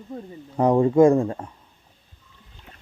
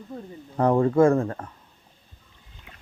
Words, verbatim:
ആ ഒഴുക്ക് വരുന്നില്ല.